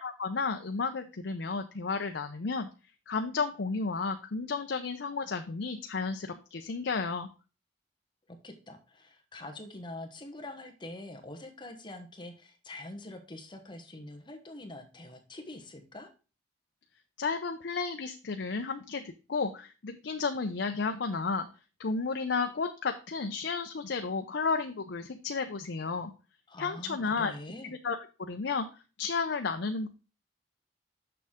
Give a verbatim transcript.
하거나 음악을 들으며 대화를 나누면 감정 공유와 긍정적인 상호작용이 자연스럽게 생겨요. 그렇겠다. 가족이나 친구랑 할 때 어색하지 않게 자연스럽게 시작할 수 있는 활동이나 대화 팁이 있을까? 짧은 플레이리스트를 함께 듣고 느낀 점을 이야기하거나 동물이나 꽃 같은 쉬운 소재로 컬러링북을 색칠해 보세요. 아, 향초나 그래. 디퓨저를 고르며 취향을 나누는